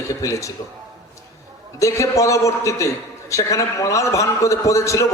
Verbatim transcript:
দেখে ফেলেছিল। দেখে পরবর্তীতে সেখানে মরার ভান করে পড়েছিল।